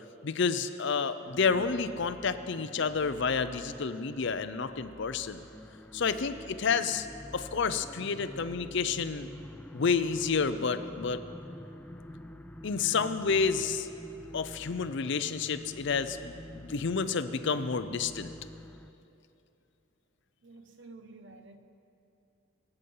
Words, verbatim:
because uh, they are only contacting each other via digital media and not in person. So I think it has, of course, created communication way easier, but but in some ways of human relationships, it has the humans have become more distant. Absolutely right.